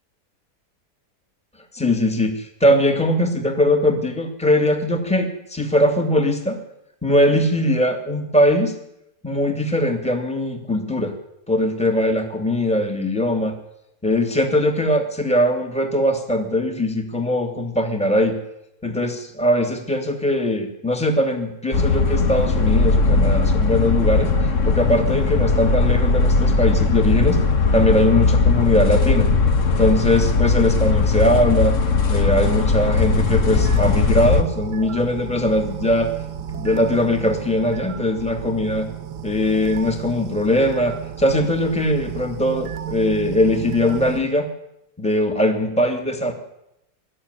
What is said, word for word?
Sí, sí, sí. También como que estoy de acuerdo contigo. Creería que yo que si fuera futbolista, no elegiría un país muy diferente a mi cultura por el tema de la comida, del idioma. Eh, siento yo que va- sería un reto bastante difícil como compaginar ahí. Entonces, a veces pienso que, no sé, también pienso yo que Estados Unidos o Canadá son buenos lugares, porque aparte de que no están tan lejos de nuestros países de orígenes, también hay mucha comunidad latina. Entonces, pues el español se habla, eh, hay mucha gente que pues ha migrado, son millones de personas ya de latinoamericanos que viven allá, entonces la comida eh, no es como un problema. O sea, siento yo que de pronto eh, elegiría una liga de algún país de esa